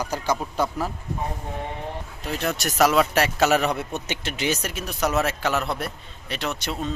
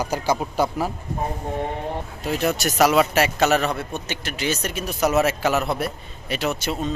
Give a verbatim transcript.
হাতার কাপড়টা আপনার। তো এটা হচ্ছে সালোয়ারটা এক কালারের হবে, প্রত্যেকটা ড্রেসের কিন্তু সালোয়ার এক কালার হবে। এটা হচ্ছে